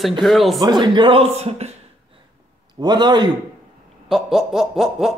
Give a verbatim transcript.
and girls. Boys and girls. What are you? Oh, oh, oh, oh, oh.